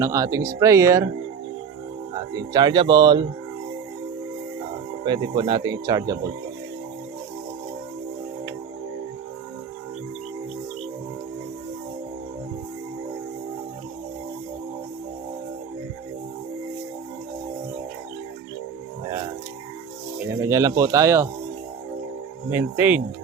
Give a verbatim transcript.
ng ating sprayer, ating chargeable. Uh, pwede po natin i-chargeable po. Ayan. Ganyan-ganyan lang po tayo. Maintain.